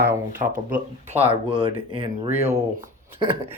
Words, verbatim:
on top of plywood in real